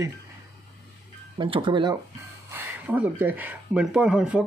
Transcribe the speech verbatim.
มันฉกเข้าไปแล้วเพราะสนใจเหมือนป้อนฮอนฟ็อก